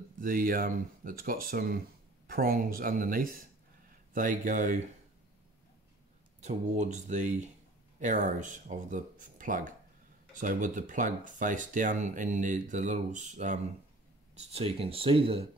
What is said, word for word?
the um, it's got some prongs underneath. They go towards the arrows of the plug. So with the plug face down in the, the little, um, so you can see the